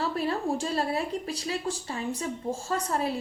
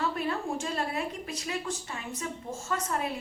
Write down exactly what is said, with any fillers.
यहाँ पे ना मुझे लग रहा है कि पिछले कुछ टाइम से बहुत सारे